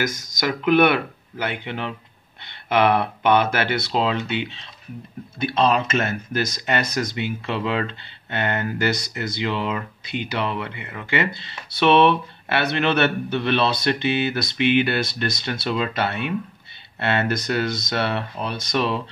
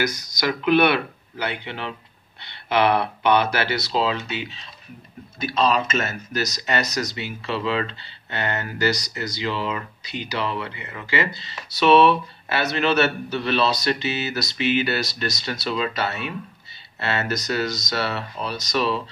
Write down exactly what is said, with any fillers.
this circular, like you know uh, path that is called the the arc length. This S is being covered and this is your theta over here. Okay, so as we know that the velocity, the speed is distance over time, and this is uh, also